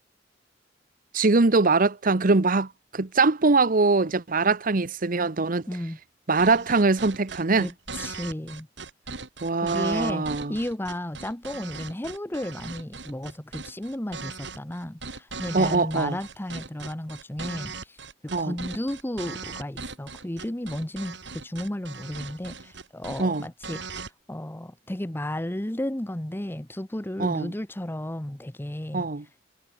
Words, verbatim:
지금도 마라탕, 그럼 막 그 짬뽕하고 이제 마라탕이 있으면 너는 음, 마라탕을 선택하는? 그치. 그게 와, 이유가 짬뽕은 우리는 해물을 많이 먹어서 그 씹는 맛이 있었잖아. 근데 어, 나는 어, 어, 마라탕에 들어가는 것 중에 그 어, 건두부가 있어. 그 이름이 뭔지는 그 중국말로 모르겠는데, 어, 어, 마치, 어, 되게 마른 건데, 두부를 어, 누들처럼 되게 어.